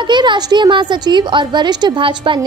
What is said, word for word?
के राष्ट्रीय महासचिव और वरिष्ठ भाजपा